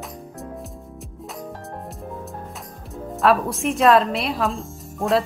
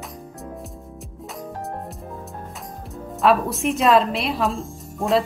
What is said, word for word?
अब उसी जार में हम उड़द